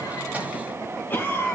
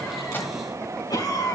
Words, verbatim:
(no speech)